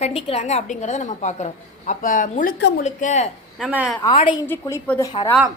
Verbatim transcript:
கண்டிக்கிறாங்க அப்படிங்கிறத நம்ம பார்க்குறோம். அப்போ முழுக்க முழுக்க நம்ம ஆடையின்றி குளிப்பது ஹராம்